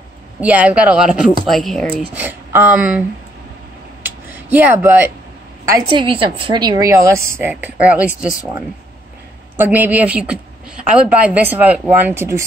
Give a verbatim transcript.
Yeah, I've got a lot of bootleg Harrys. Um, yeah, but I'd say these are pretty realistic, or at least this one. Like, maybe if you could, I would buy this if I wanted to do